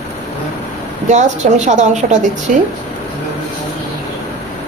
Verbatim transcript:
Just আমি সাদা অংশটা দিচ্ছি।